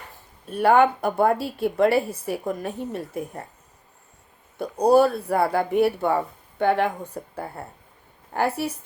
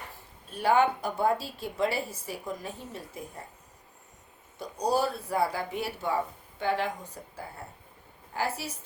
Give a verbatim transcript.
लाभ आबादी के बड़े हिस्से को नहीं मिलते हैं तो और ज़्यादा भेदभाव पैदा हो सकता है। ऐसी